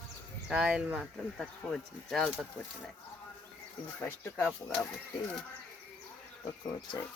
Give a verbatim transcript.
కాయలు మాత్రం తక్కువ వచ్చింది, చాలా తక్కువ వచ్చినాయి. ఇది ఫస్ట్ కాపు కాబట్టి తక్కువ వచ్చాయి.